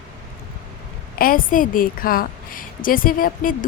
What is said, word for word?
ऐसे देखा जैसे वे अपने